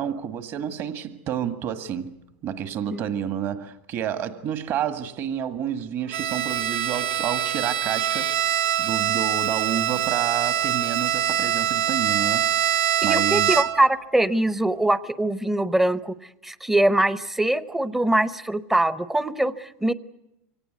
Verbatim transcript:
você não sente tanto assim na questão do tanino, né? Porque nos casos tem alguns vinhos que são produzidos ao, ao tirar a casca do, do, da uva para ter menos essa presença de tanino, né? E Mas... o que, que eu caracterizo o, o vinho branco que é mais seco do mais frutado? Como que eu me